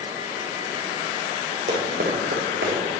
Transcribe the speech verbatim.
(no speech)